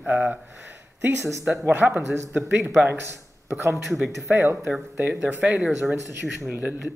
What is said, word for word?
uh, thesis that what happens is the big banks become too big to fail. Their, they, their failures are institutionally